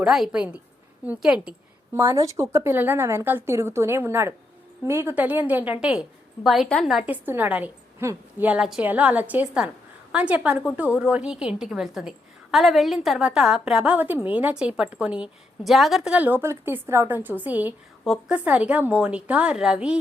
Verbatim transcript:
కూడా అయిపోయింది. ఇంకేంటి, మనోజ్ కుక్క పిల్లల నా వెనకాల తిరుగుతూనే ఉన్నాడు. మీకు తెలియంది ఏంటంటే బయట నటిస్తున్నాడని. ఎలా చేయాలో అలా చేస్తాను అని చెప్పి అనుకుంటూ రోహిణికి ఇంటికి వెళ్తుంది. అలా వెళ్ళిన తర్వాత ప్రభావతి మీనా చేయి పట్టుకొని జాగ్రత్తగా లోపలికి తీసుకురావడం చూసి ఒక్కసారిగా మోనిక, రవి